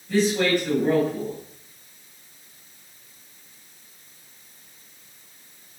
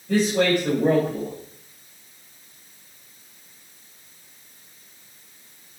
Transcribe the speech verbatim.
This way to the whirlpool.